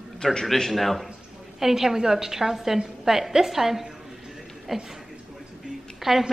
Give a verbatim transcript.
It's our tradition now. Anytime we go up to Charleston, but this time it's kind of